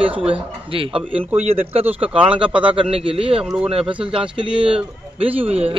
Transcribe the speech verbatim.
Case हुए हैं जी। अब इनको ये दिक्कत, उसका कारण का पता करने के लिए हम लोगों ने एफ एस एल जांच के लिए भेजी हुई है।